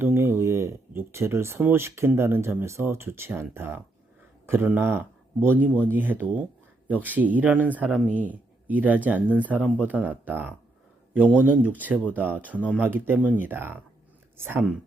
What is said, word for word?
활동에 의해 육체를 소모시킨다는 점에서 좋지 않다. 그러나 뭐니 뭐니 해도 역시 일하는 사람이 일하지 않는 사람보다 낫다. 영혼은 육체보다 존엄하기 때문이다. 삼.